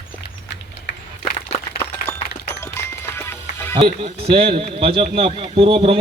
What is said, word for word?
શહેર ભાજપના પૂર્વ પ્રમુખ